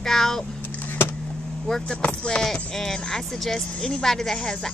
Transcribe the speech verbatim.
out, worked up a sweat, and I suggest anybody that has an